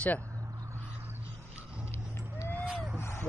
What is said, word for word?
अच्छा